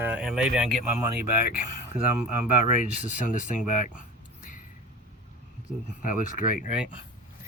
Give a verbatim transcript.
uh, and maybe I can get my money back, because I'm, I'm about ready just to send this thing back. That looks great, right?